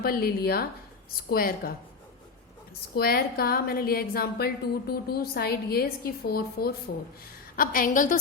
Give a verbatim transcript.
ले लिया स्क्वायर का, स्क्वायर का मैंने लिया example to to to side ये इसकी फोर फोर फोर। अब एंगल तो